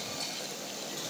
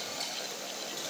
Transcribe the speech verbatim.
(no speech)